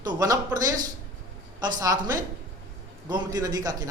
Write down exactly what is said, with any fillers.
तो वन प्रदेश और साथ में गोमती नदी का किनारा।